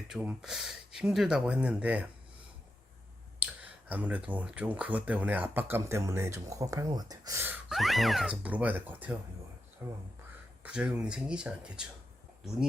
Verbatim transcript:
좀 힘들다고 했는데 아무래도 좀 그것 때문에 압박감 때문에 좀 코가 빨간 것 같아요. 우선 병원 가서 물어봐야 될 것 같아요. 이거 설마 부작용이 생기지 않겠죠? 눈이